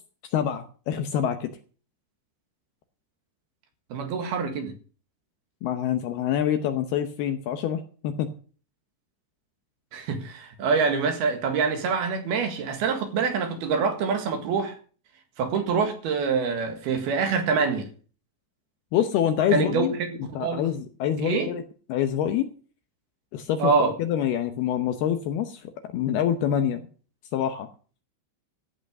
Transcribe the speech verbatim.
سبعة، آخر سبعة كده. طب ما الجو حر كده. ما هن- طب هنعمل ايه؟ طب هنصيف فين؟ في عشرة؟ اه يعني مثلا، طب يعني سبعة هناك ماشي. اصل انا خد بالك، انا كنت جربت مرسى مطروح، فكنت رحت آه، في في اخر ثمانية. بص، هو انت عايز كان الجو رأيي؟ حلو انت خالص. عايز عايز رأيي ايه؟ يعني عايز رأيي السفر كده اه. كده، ما- يعني في م- مصايف في مصر من أول تمانية الصراحة.